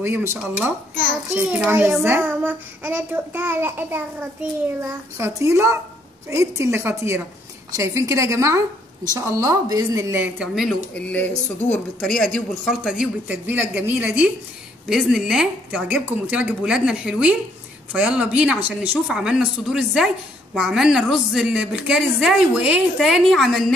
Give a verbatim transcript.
وهي ما شاء الله شايفين عامله ازاي؟ يا ماما انا دقتها لقيتها خطيره. خطيره؟ انت اللي خطيره. شايفين كده يا جماعه؟ ان شاء الله باذن الله تعملوا الصدور بالطريقه دي وبالخلطه دي وبالتتبيله الجميله دي باذن الله تعجبكم وتعجب ولادنا الحلوين. فيلا بينا عشان نشوف عملنا الصدور ازاي وعملنا الرز بالكاري ازاي وايه تاني عملناه.